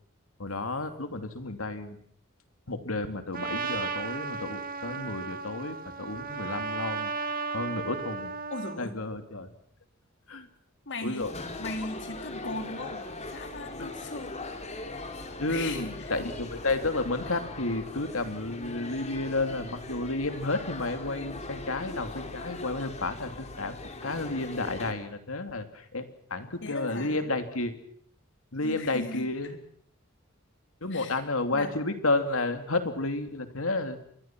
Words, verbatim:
Hồi đó lúc mà tôi xuống miền Tây, một đêm mà từ bảy giờ tối mà tôi uống tới mười giờ tối mà tôi uống mười lăm lon, hơn nửa thùng Ôi dồi ôi, Tiger trời. Úi mày rồi, mày chiếm cần cồn đúng không? Dã man thật sự. chứ tại vì người miền Tây rất là mến khách thì cứ cầm ly bia lên là mặc dù ly em hết thì mày quay sang trái, đầu sang trái, quay bên phải sang sang phải, một cái ly em đại đầy là thế là em ảnh cứ Thế kêu là là ly em đầy kìa, ly em đầy kìa. Nếu một anh ở qua chưa biết tên là hết một ly là thế là